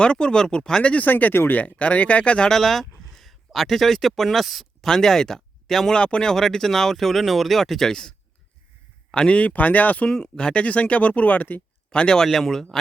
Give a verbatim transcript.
भरपूर भरपूर फांद्याची संख्या तेवढी आहे, कारण एका एका झाडाला अठ्ठेचाळीस ते पन्नास फांद्या आहेत. त्यामुळं आपण या व्हरायटीचं नाव ठेवलं नवरदेव अठ्ठेचाळीस. आणि फांद्या असून घाट्याची संख्या भरपूर वाढते फांद्या वाढल्यामुळं.